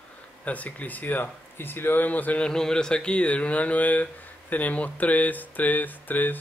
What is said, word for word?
la ciclicidad. Y si lo vemos en los números aquí, del uno al nueve, tenemos tres, tres, tres,